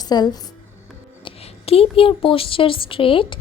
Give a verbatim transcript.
yourself. Keep your posture straight